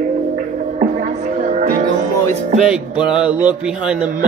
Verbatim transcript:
Think I'm always fake, but I look behind the